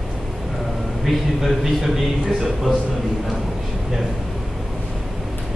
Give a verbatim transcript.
Uh, which is the which will be this is a personal income option. Yeah.